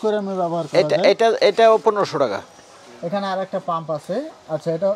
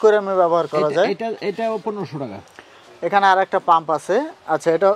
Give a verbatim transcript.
অ্যাকুয়ারিয়ামে ব্যবহার করা যায়। এটা এটাও পনেরোশো টাকা। এখানে আরেকটা পাম্প আছে। আচ্ছা, এটা